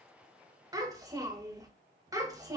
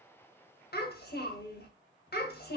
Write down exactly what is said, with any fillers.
Upsend. Upsend.